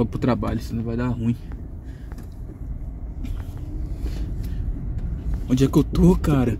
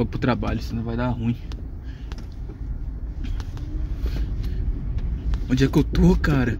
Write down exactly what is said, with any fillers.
Vou pro trabalho, senão vai dar ruim. Onde é que eu tô, cara?